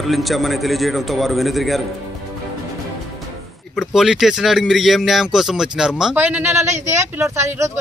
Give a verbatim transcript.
తరలించామని తెలియజేయడంతో వారు వెనుదిరిగారు. ఇప్పుడు police station అడిగి మీరు ఏం న్యాయం కోసం వచ్చినారమ్మా?